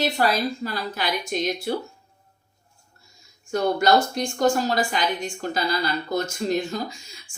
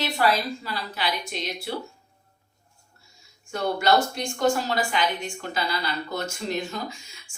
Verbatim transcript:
Fine మనం carry చేయొచ్చు. So blouse piece కోసం కూడా శారీ తీసుకుంటానని అనుకోవచ్చు మీరు.